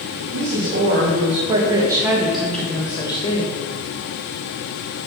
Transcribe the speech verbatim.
Missus Orr, who was quite rich, hadn't attempted no such thing.